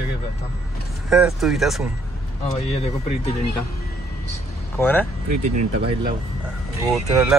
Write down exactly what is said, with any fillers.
Che fatta? Stupida su. Ah, io devo aprire il dente. Come? Aprire il dente, vai là. Oh, te lo